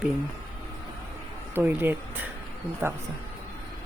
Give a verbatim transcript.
Pin. Toilet. Punta ako sa